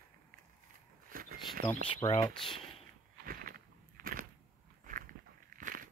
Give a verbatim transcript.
Stump sprouts.